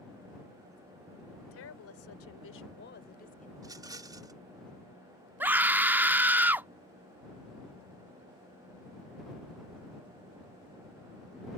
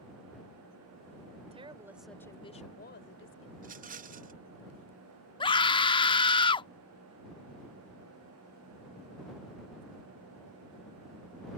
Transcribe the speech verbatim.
Terrible as such ambition was, it is impossible.